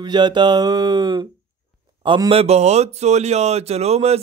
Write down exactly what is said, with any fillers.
जाता हूँ। अब मैं बहुत सो लिया, चलो मैं